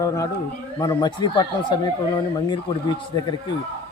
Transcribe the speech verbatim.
నాడు మనం మచిలీపట్నం సమీపంలోని మంగిరిపూడి బీచ్ దగ్గరికి